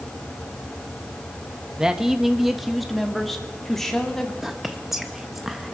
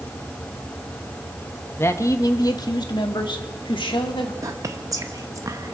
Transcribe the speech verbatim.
That evening, the accused members, to show their bucket to its eye,